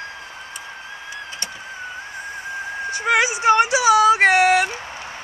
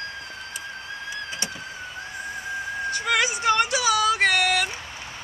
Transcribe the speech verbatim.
Traverse is going to Logan.